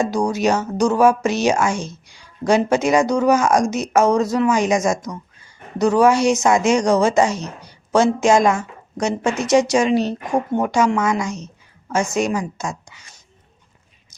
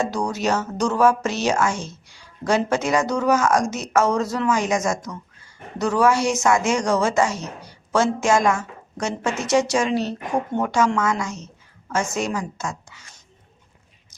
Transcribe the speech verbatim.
दूर्य दुर्वा प्रिय आहे. गणपतीला दुर्वा हा अगदी आवर्जून वाहिला जातो. दुर्वा हे साधे गवत आहे, पण त्याला गणपतीच्या चरणी खूप मोठा मान आहे असे म्हणतात.